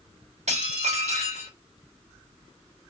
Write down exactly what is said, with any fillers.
(no speech)